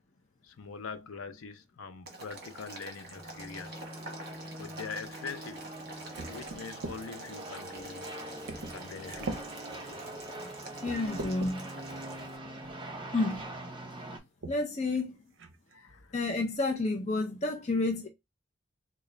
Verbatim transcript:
smaller classes and practical learning experience, but they are expensive, which means only few can be can benefit. Yes, oh. Let's see. Uh, exactly, but that creates